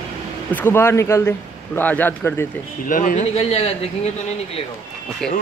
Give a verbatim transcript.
उसको बाहर निकाल दे, थोड़ा आज़ाद कर देते। हिला नहीं निकल जाएगा, देखेंगे तो नहीं निकलेगा वो। ओके।